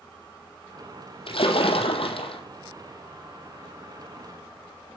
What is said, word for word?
(no speech)